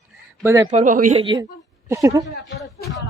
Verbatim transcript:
બધા ફરવા ગયા ગયા